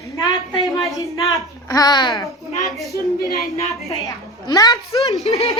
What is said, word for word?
नात आहे माझी नात. हा नात सुन बी नाही नात आहे नात सुन.